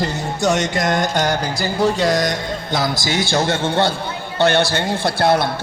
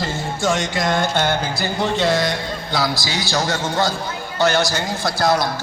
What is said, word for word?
隊嘅誒名正杯嘅男子組嘅冠軍，我哋有請佛教林。